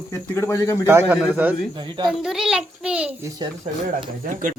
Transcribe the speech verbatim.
तिखट पाहिजे का मीडियम पाहिजे? तंदुरी लेग पीस हे सगळे टाकायचे.